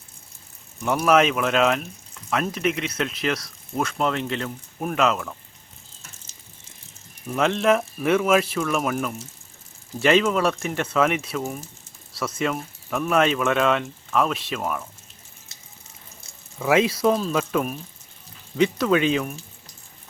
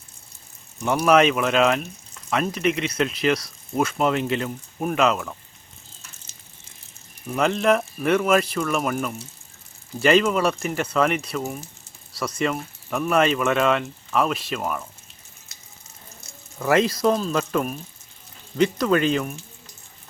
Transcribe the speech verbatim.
നന്നായി വളരാൻ അഞ്ച് ഡിഗ്രി സെൽഷ്യസ് ഊഷ്മാവെങ്കിലും ഉണ്ടാവണം. നല്ല നീർവാഴ്ചയുള്ള മണ്ണും ജൈവവളത്തിൻ്റെ സാന്നിധ്യവും സസ്യം നന്നായി വളരാൻ ആവശ്യമാണ്. റൈസോം നട്ടും വിത്ത് വഴിയും